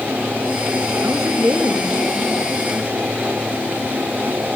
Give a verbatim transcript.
How's it doing?